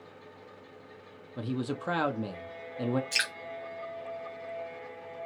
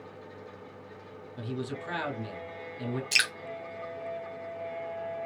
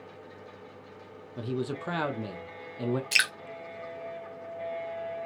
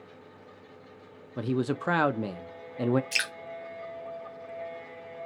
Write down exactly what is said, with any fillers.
But he was a proud man, and went...